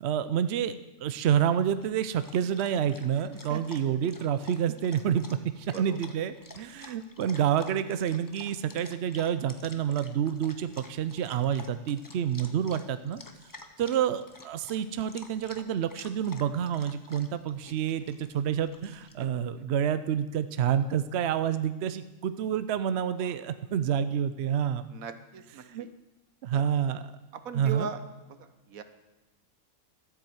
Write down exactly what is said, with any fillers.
अ, म्हणजे शहरामध्ये तर ते शक्यच नाही ऐकणं, काऊन की एवढी ट्रॅफिक असते आणि एवढी परेशानी तिथे. पण गावाकडे कसं आहे ना, की सकाळी-सकाळी ज्यावेळेस जाताना मला दूर-दूरचे पक्ष्यांचे आवाज येतात, ते इतके मधुर वाटतात ना, तर अ, असं इच्छा होते की त्यांच्याकडे एकदा लक्ष देऊन बघावं, म्हणजे कोणता पक्षी आहे, त्याच्या छोट्याशा अ, गळ्यातून इतका छान कसं काय आवाज निघते, अशी कुतूहलता मनामध्ये जागी होते. हां. नक्कीच, नक्की. तर हां. आपण हां, हां. जेव्हा बघा, या